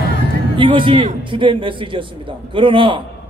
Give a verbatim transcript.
이것이 주된 메시지였습니다. 그러나